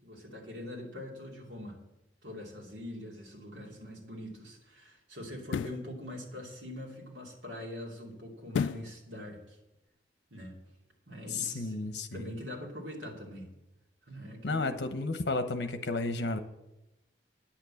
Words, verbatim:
Você está querendo ali perto de Roma, todas essas ilhas, esses lugares mais bonitos. Se você for ver um pouco mais para cima, ficam umas praias um pouco mais dark, né? Mas sim, sim. Também que dá para aproveitar também. Né? Que... Não, é, todo mundo fala também que aquela região